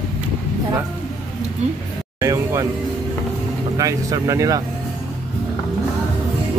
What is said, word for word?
Diba? Mm-hmm. Yung kwan, pagkain sa serve na nila.